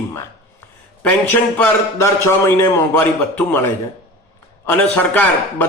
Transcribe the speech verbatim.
સ્કીમમાં pension પર દર છ મહિને મોંઘવારી ભથ્થું મળે છે અને સરકાર